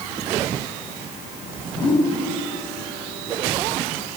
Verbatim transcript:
(no speech)